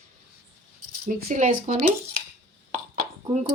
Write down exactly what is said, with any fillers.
మిక్సీలో వేసుకొని కుంకుమ